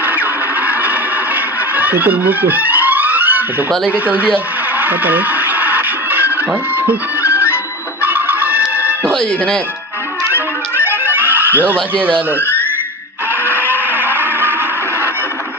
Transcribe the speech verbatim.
itu muka itu kali के चल दिया पता है तो इतने जो बचे डाले